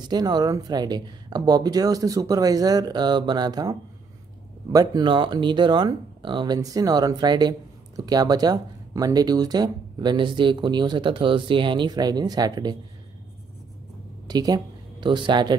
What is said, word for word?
Wednesday और on Friday. अब बॉबी जो है उसने सुपरवाइज़र बना था बट नीदर ऑन वेडनेसडे और ऑन फ्राइडे। तो क्या बचा, मंडे ट्यूसडे, वेडनेसडे को नहीं हो सकता, थर्सडे है नहीं, फ्राइडे नहीं, सैटरडे। ठीक है, तो सैटरडे